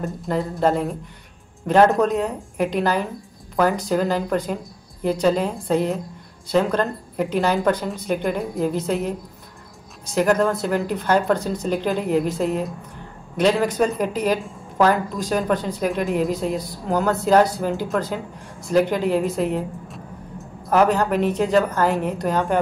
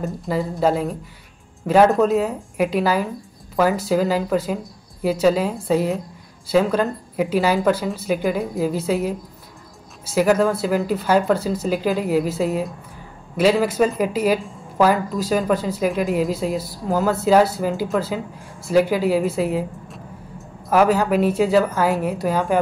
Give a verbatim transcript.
डालेंगे। विराट कोहली है नवासी पॉइंट सात नौ परसेंट, ये चले हैं, सही है। स्वयं करन नवासी परसेंट सिलेक्टेड है, ये भी सही है। शेखर धवन पचहत्तर परसेंट सिलेक्टेड है, ये भी सही है। ग्लेन मैक्सवेल अट्ठासी पॉइंट दो सात परसेंट सिलेक्टेड है, ये भी सही है। मोहम्मद सिराज सत्तर परसेंट सिलेक्टेड है, ये भी सही है। अब यहाँ पे नीचे जब आएंगे तो यहाँ पे